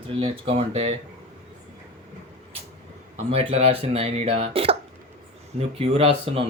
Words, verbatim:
thrill నేర్చుకోమంటే అమ్మ ఎట్లా రాసింది నాయనీడ నువ్వు క్యూ రాస్తున్నావు